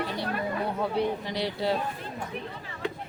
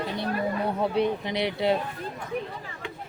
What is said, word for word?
এখানে মোমো হবে, এখানে এটা